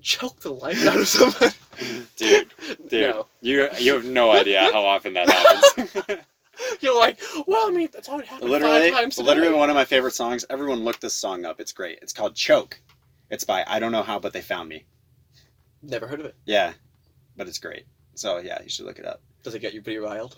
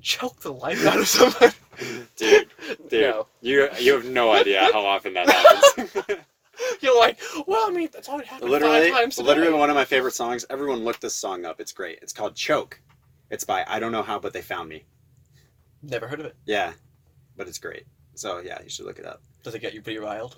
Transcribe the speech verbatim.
choke the life out of someone. Dude, dude, no. you you have no idea how often that happens. You're like, well, I mean, that's already happened literally, five times today. Literally one of my favorite songs. Everyone look this song up. It's great. It's called Choke. It's by I Don't Know How, But They Found Me. Never heard of it. Yeah, but it's great. So, yeah, you should look it up. Does it get you pretty riled?